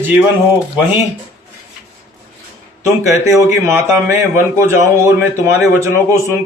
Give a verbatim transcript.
जीवन हो। वहीं तुम कहते हो कि माता मैं वन को जाऊं और मैं तुम्हारे वचनों को सुन